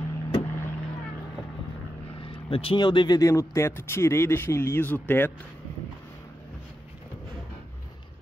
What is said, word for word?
Eu tinha o D V D no teto, tirei, deixei liso o teto.